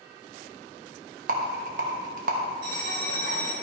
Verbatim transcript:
(no speech)